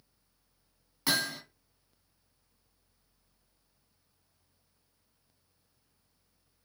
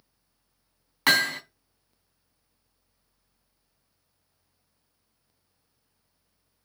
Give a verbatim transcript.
(no speech)